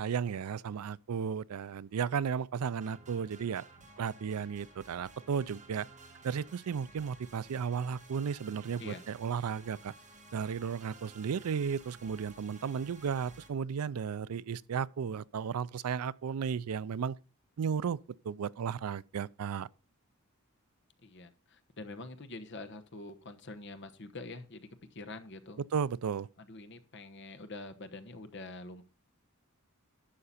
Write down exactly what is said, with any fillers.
sayang ya sama aku dan dia kan memang pasangan aku jadi ya perhatian gitu dan aku tuh juga dari situ sih mungkin motivasi awal aku nih sebenarnya buat Iya, kayak olahraga, Kak. Dari dorongan aku sendiri, terus kemudian teman-teman juga, terus kemudian dari istri aku atau orang tersayang aku nih yang memang nyuruh gitu buat olahraga, Kak. iya. Dan memang itu jadi salah satu concern-nya Mas juga ya, jadi kepikiran gitu, Betul betul. aduh ini pengen udah badannya udah lum